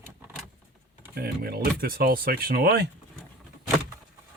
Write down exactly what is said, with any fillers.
And we're going to lift this whole section away.